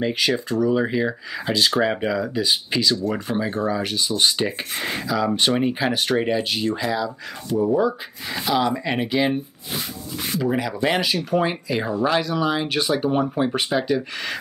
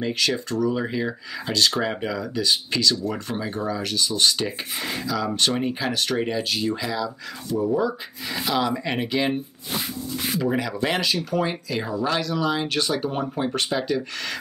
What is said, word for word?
makeshift ruler here. I just grabbed uh, this piece of wood from my garage, this little stick. Um, so any kind of straight edge you have will work. Um, and again, we're going to have a vanishing point, a horizon line, just like the one point perspective.